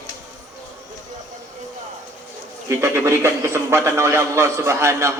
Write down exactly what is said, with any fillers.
Kita diberikan kesempatan oleh Allah Subhanahu